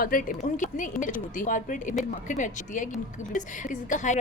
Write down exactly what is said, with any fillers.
corporate image, उनकी इतनी image होती है, कॉर्पोरेट इमेज मार्केट में अच्छी है कि किसी का हाई